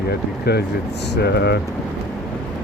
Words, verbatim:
Yeah, because it's uh,